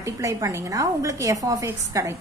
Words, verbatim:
Multiply பண்ணீங்கன்னா உங்களுக்கு f of x கிடைக்கும்.